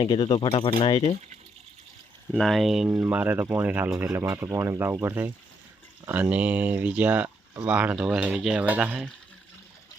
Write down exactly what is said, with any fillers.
કીધું તો ફટાફટ નાહી રે નાહીન મારે તો પાણી ચાલુ છે એટલે મારે તો પાણી બધા ઉપર છે અને બીજા વાહન ધોવે છે બીજા બધા છે